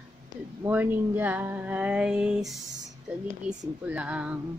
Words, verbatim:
Good morning guys. Kagigising ko lang.